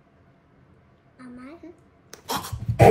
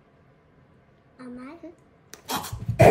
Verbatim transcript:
妈妈。